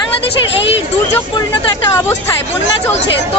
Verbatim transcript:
বাংলাদেশের এই দুর্যোগ পরিণত একটা অবস্থায় বন্যা চলছে, তো